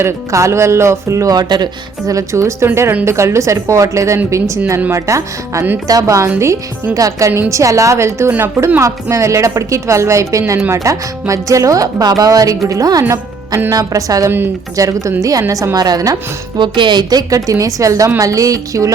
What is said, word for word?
కాలువల్లో full water, అసలు చూస్తుంటే రెండు కళ్ళు సరిపోవట్లేదు అనిపించింది అనమాట. అంతా బాగుంది. ఇంకా అక్కడి నుంచి అలా వెళ్తూ ఉన్నప్పుడు మాకు మేము వెళ్ళేటప్పటికి ట్వెల్వ్ అయిపోయింది అనమాట. మధ్యలో బాబావారి గుడిలో అన్న అన్న ప్రసాదం జరుగుతుంది, అన్న సమారాధన. ఓకే అయితే ఇక్కడ తినేసి వెళ్దాం, మళ్ళీ క్యూలో